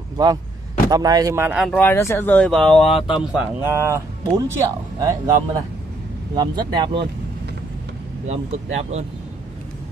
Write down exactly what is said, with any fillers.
Vâng, tầm này thì màn Android nó sẽ rơi vào tầm khoảng bốn triệu. Đấy, gầm này, gầm rất đẹp luôn, gầm cực đẹp luôn.